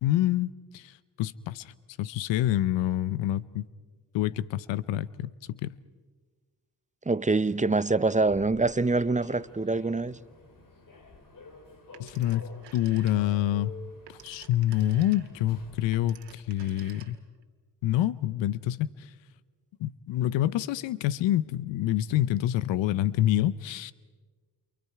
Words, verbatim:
Mm, pues pasa, o sea, sucede, no, no tuve que pasar para que supiera. Ok, ¿y qué más te ha pasado? ¿No? ¿Has tenido alguna fractura alguna vez? Fractura, pues no, yo creo que no, bendito sea. Lo que me ha pasado es que casi int- he visto intentos de robo delante mío